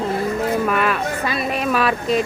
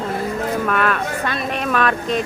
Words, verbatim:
Sunday, ma- Sunday market.